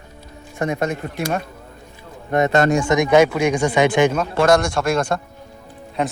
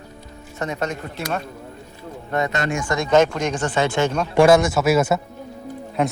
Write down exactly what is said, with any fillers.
छ नेपाली खुट्टीमा र यता अनि यसरी गाई पुरिएको छ साइड साइडमा परालले छपेको छ।